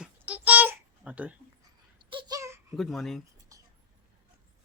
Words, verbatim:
Ate? Good morning.